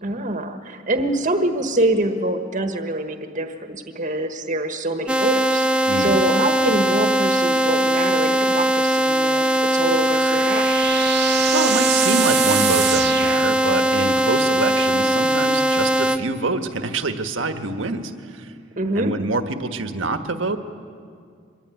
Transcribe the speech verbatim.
Ah, and some people say their vote doesn't really make a difference because there are so many voters. So how can one person's vote matter in a democracy if the total is so large? Well, it might seem like one vote doesn't matter, but in close elections, sometimes just a few votes can actually decide who wins. And when Mm-hmm. more people choose not to vote,